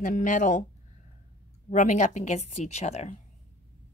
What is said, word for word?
the metal rubbing up against each other.